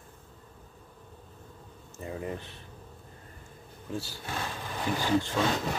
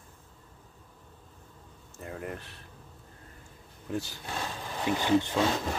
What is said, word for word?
There it is. This thing seems fun.